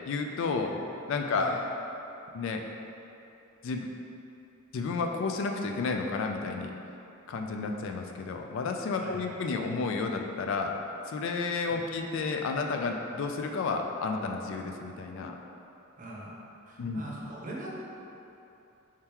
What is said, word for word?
言うと、なんかね、自自分はこうしなくちゃいけないのかなみたいに感じになっちゃいますけど、私はこういうふうに思うよだったら、それを聞いてあなたがどうするかはあなたの自由ですみたいな。うん。うん。あ、そうか、俺ね、